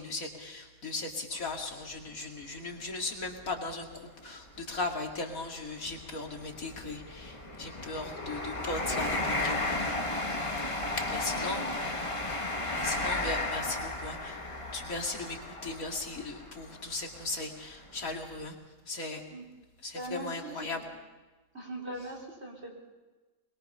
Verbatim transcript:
de cette, de cette situation. Je ne, je, ne, je, ne, je ne suis même pas dans un groupe de travail tellement j'ai peur de m'intégrer. J'ai peur de, de partir avec quelqu'un. Mais sinon, sinon ben, merci beaucoup. Hein. Tu, merci de m'écouter. Merci de, pour tous ces conseils chaleureux. Hein. C'est vraiment incroyable. Ben, merci, ça me fait